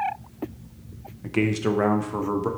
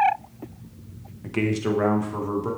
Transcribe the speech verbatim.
I gazed around for,